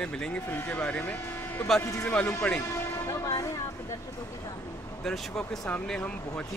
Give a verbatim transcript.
मिलेंगे फिल्म के बारे में तो बाकी चीज़ें मालूम पड़ेंगी। कब आ रहे हैं आप दर्शकों के सामने? दर्शकों के सामने हम बहुत ही